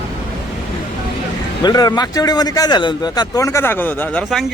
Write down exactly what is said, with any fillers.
बोल मागच्या व्हिडिओ मध्ये काय झालं का तोंड का दाखवत होता जरा सांग.